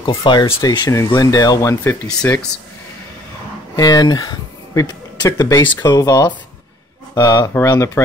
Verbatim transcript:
Fire station in Glendale, one fifty-six, and we took the base cove off uh, around the